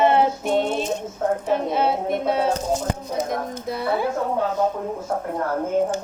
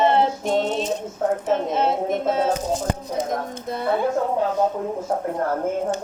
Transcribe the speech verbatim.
ati, ang ati na maganda.